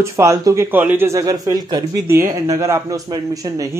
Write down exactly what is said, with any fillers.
कुछ फालतू के कॉलेजेस अगर फिल कर भी दिए एंड अगर आपने उसमें एडमिशन नहीं